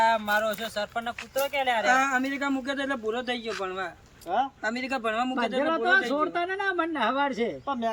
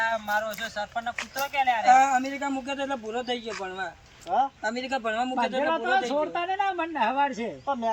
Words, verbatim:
મારો જો સરપંચનો કૂતરો કે લે અમેરિકા મૂકે તો એટલે પૂરો થઈ ગયો ભણવા. હા અમેરિકા ભણવા મૂકે તો છોડતા ને ના મને હવાર છે.